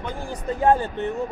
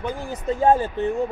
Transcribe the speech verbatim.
Они не стояли, то его